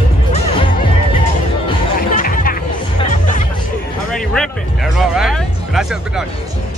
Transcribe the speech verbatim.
Already ripping. That's all right. Gracias,